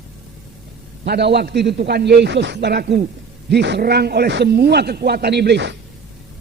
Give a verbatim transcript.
Pada waktu itu Tuhan Yesus, saudaraku, diserang oleh semua kekuatan iblis.